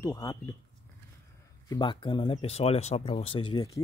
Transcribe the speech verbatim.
muito rápido. Que bacana, né, pessoal? Olha só para vocês verem aqui.